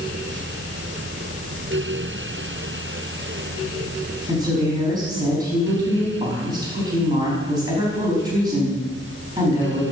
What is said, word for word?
Consigliere Harris said he would be advised Cookie Mark was ever full of treason, and there would